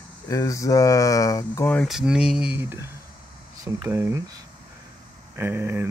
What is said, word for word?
is uh, going to need some things, and